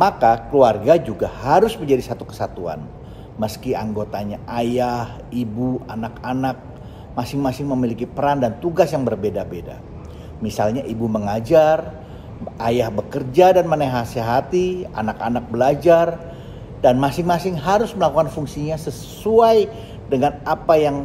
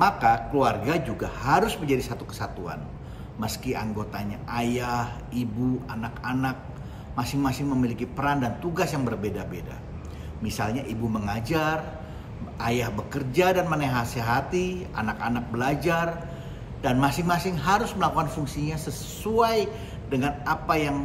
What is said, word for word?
Maka keluarga juga harus menjadi satu kesatuan. Meski anggotanya ayah, ibu, anak-anak, masing-masing memiliki peran dan tugas yang berbeda-beda. Misalnya ibu mengajar, ayah bekerja dan menasihati, anak-anak belajar, dan masing-masing harus melakukan fungsinya sesuai dengan apa yang